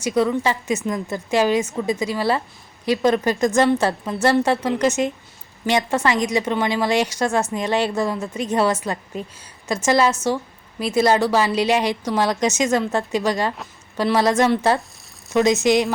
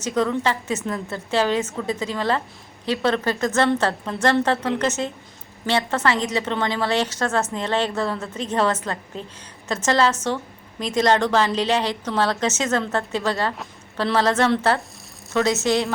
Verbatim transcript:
करून टाकतेस नंतर, त्यावेळेस कुठेतरी मला हे परफेक्ट जमतात. पण जमतात पण कसे, मी आत्ता सांगितल्याप्रमाणे मला एक्स्ट्राच असणे, याला एकदा दोनदा तरी घ्यावाच लागते. तर चला असो, मी ते लाडू बांधलेले आहेत. तुम्हाला कसे जमतात ते बघा, पण मला जमतात थोडेसे.